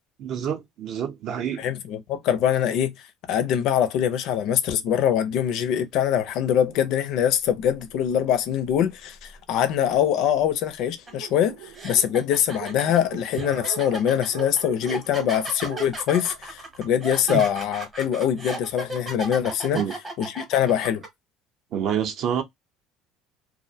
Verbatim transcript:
بالظبط بالظبط، ده حقيقي. فاهم؟ فبفكر بقى ان انا ايه، اقدم بقى على طول يا باشا على ماسترز بره، واديهم الجي بي اي بتاعنا. لو الحمد لله بجد ان احنا يا اسطى بجد طول الاربع سنين دول قعدنا، او اه اول سنه خيشنا شويه، بس بجد لسه بعدها لحقنا نفسنا ولمينا نفسنا لسه، والجي بي اي بتاعنا بقى في ثري بوينت فايف. فبجد لسه حلو قوي بجد صراحه ان احنا لمينا نفسنا والجي بي اي بتاعنا بقى حلو. والله يا اسطى،